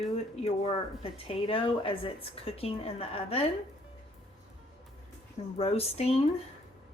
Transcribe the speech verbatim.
your potato as it's cooking in the oven and roasting.